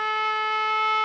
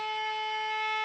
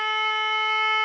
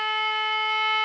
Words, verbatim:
(no speech)